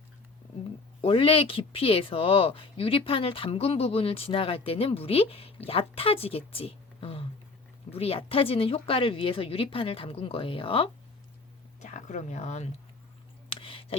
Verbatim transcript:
원래의 깊이에서 유리판을 담근 부분을 지나갈 때는 물이 얕아지겠지. 어, 물이 얕아지는 효과를 위해서 유리판을 담근 거예요. 자, 그러면 자,